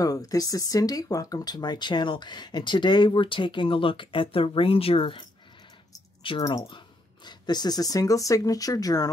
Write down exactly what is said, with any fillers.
Hello, this is Cindy. Welcome to my channel, and today we're taking a look at the Ranger Journal. This is a single signature journal.